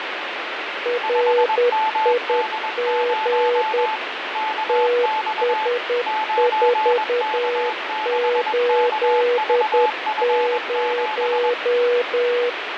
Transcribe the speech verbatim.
(no speech)